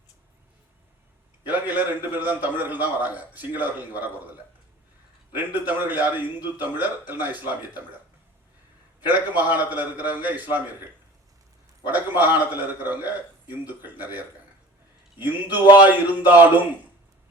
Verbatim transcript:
இலங்கையில் ரெண்டு பேர் தான் தமிழர்கள் தான் வராங்க, சிங்களவர்கள் இங்கே வர போகிறதில்ல. ரெண்டு தமிழர்கள் யார்? இந்து தமிழர் இல்லைனா இஸ்லாமிய தமிழர். கிழக்கு மாகாணத்தில் இருக்கிறவங்க இஸ்லாமியர்கள், வடக்கு மாகாணத்தில் இருக்கிறவங்க இந்துக்கள் நிறைய இருக்காங்க. இந்துவாக இருந்தாலும்